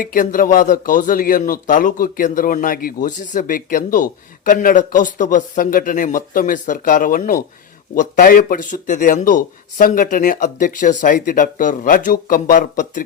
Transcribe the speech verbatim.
ಕೇಂದ್ರವಾದ ಕೌಸಲಿಯನ್ನು ತಾಲೂಕು ಕೇಂದ್ರವನ್ನಾಗಿ ಘೋಷಿಸಬೇಕೆಂದು ಕನ್ನಡ ಕೌಸ್ತುಭ ಸಂಘಟನೆ ಮತ್ತೊಮ್ಮೆ ಸರ್ಕಾರವನ್ನು ಒತ್ತಾಯಪಡಿಸುತ್ತದೆ ಎಂದು ಸಂಘಟನೆ ಅಧ್ಯಕ್ಷ ಸಾಹಿತಿ ಡಾಕ್ಟರ್ ರಾಜು ಕಂಬಾರ್ ಪತ್ರಿಕೆ